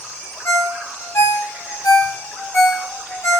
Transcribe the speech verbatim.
(no speech)